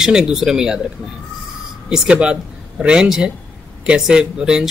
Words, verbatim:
एक दूसरे में याद रखना है। इसके बाद रेंज है, कैसे रेंज